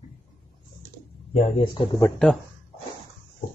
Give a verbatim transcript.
ये आ गया इसका दुपट्टा।